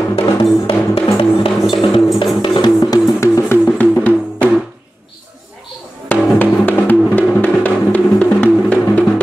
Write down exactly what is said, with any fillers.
(no speech)